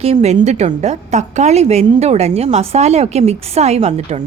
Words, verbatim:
ചക്കയും വെന്തിട്ടുണ്ട്, തക്കാളി വെന്തുടഞ്ഞ് മസാലയൊക്കെ മിക്സായി വന്നിട്ടുണ്ട്.